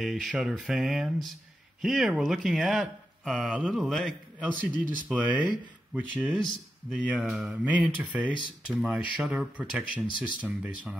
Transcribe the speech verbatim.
Hey, Shudder fans, here we're looking at a little L C D display, which is the uh, main interface to my Shudder protection system based on